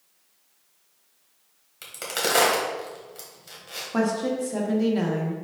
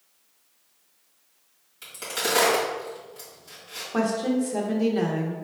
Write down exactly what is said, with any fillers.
Question seventy-nine.